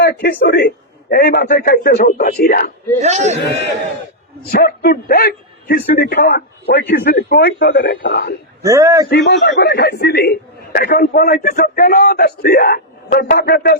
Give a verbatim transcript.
খিচুড়ি এই মাঠে খাইছে সন্ত্রাসীরা, সত্তর ডেক খিচুড়ি খাওয়া, ওই খিচুড়ি কই তোদের খান কি মজা করে খাইছিলি, এখন পলাইতেছ কেন দেশ দিয়া? তোর বাপের দেশ